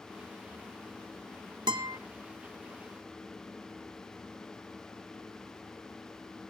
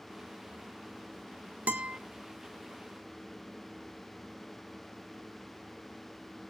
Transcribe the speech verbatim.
(no speech)